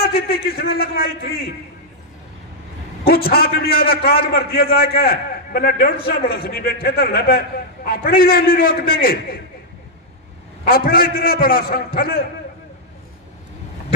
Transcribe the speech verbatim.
जिद्दी किसने लगवाई थी? कुछ आदमियों का कार्ड भर दिया जाएगा, बोले डेढ़ सौ बरस नहीं बैठे धरने पे, अपनी रैली रोक देंगे। अपना इतना बड़ा संगठन